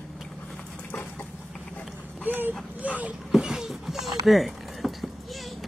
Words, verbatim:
Yay, yay, yay, yay. Very good.